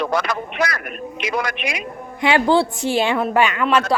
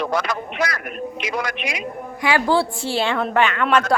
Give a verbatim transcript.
কথা বুঝছেন কি বলেছি? হ্যাঁ বুঝছি। এখন ভাই আমার তো